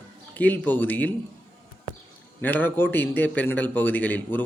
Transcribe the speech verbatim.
கீழ்ப்பகுதியில் நிலநடுக்கோட்டு இந்திய பெருங்கடல் பகுதிகளில் உருவ